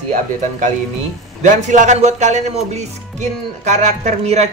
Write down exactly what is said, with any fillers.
di updatean kali ini. Dan silakan buat kalian yang mau beli skin karakter Mira